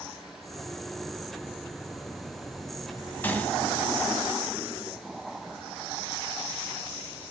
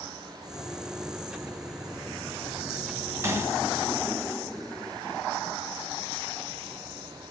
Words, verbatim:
(no speech)